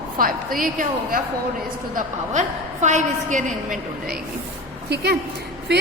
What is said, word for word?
Five, तो ये क्या हो गया four raise to the power five इसकी अरेंजमेंट हो जाएगी, ठीक है। फिर